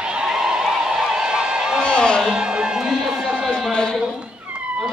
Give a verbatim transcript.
Uh, will you just stop us, Michael?